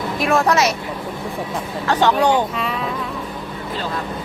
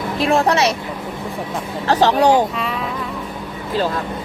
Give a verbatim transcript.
กิโลเท่าไหร่เอาสองโลค่ะกิโลครับ